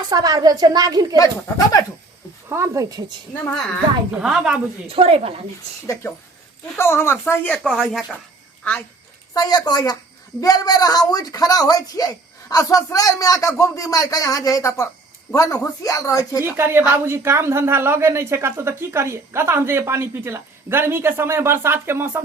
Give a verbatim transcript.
सवार भेल छै नागिन के बैठो त बैठो हम बैठे छी नमहा हां बाबूजी छोड़े वाला नै छी देखियो तू तो हमर सहिए कहै है का आइ सहिए कहै है बेर बेर अहाँ उठ खड़ा होय छियै आ ससुराल में आके गोबदी मार के यहाँ जे है त पर घर में घुसियाल रहे छे की करिए बाबूजी काम धंधा लगे नहीं छे कतो त की करिए कता हम जे पानी पीटेला गर्मी के समय बरसात के मौसम